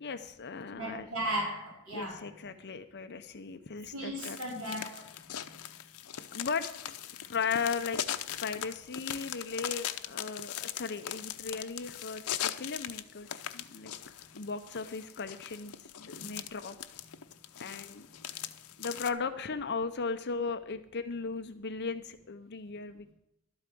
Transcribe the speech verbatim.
Yes, uh, That gap, yes, yeah, exactly. Piracy fills that fills gap. the gap. But pri- like piracy really, uh, sorry, it really hurts the filmmakers. Like box office collections may drop, and the production also also it can lose billions every year with